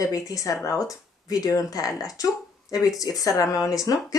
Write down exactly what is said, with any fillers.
ቤት የሰራውት ቪዲዮን ታያላችሁ ለቤት የተሰራ ማዮኔዝ ነው